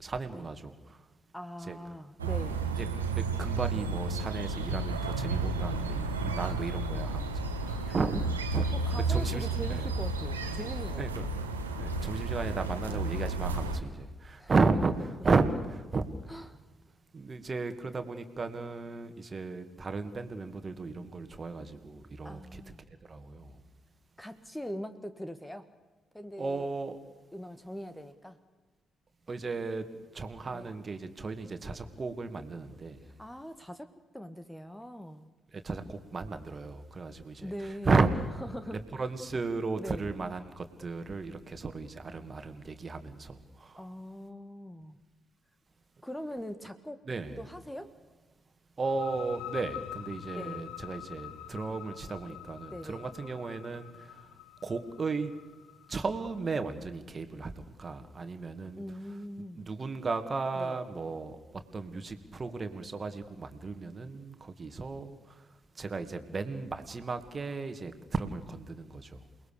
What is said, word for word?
사내 문화죠. 아, 이제, 네. 이제 금발이 뭐 사내에서 일하면 더 재미본다는데 나는 왜 이런 거야 하면서 그 점심 되게 재밌을 것 같아요. 재밌는 거. 네, 그, 네, 점심 시간에 나 만나자고 얘기하지 마 하면서 이제. 근데 이제 그러다 보니까는 이제 다른 밴드 멤버들도 이런 걸 좋아해가지고 이렇게 아. 듣게 되더라고요. 같이 음악도 들으세요? 밴드 어, 음악을 정해야 되니까. 어, 이제 정하는 게 이제 저희는 이제 자작곡을 만드는데. 아, 자작곡도 만드세요? 네, 자작곡만 만들어요. 그래가지고 이제 네. 레퍼런스로 네. 들을 만한 것들을 이렇게 서로 이제 아름아름 얘기하면서. 어. 그러면은 작곡도 네. 하세요? 어, 네. 근데 이제 네. 제가 이제 드럼을 치다 보니까는 네. 드럼 같은 경우에는 곡의 처음에 완전히 개입을 하던가 아니면은 음. 누군가가 네. 뭐 어떤 뮤직 프로그램을 써가지고 만들면은 거기서 제가 이제 맨 마지막에 이제 드럼을 건드는 거죠.